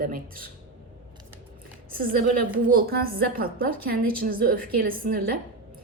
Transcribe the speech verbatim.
demektir. Siz de böyle bu volkan size patlar. Kendi içinizde öfkeyle, sinirle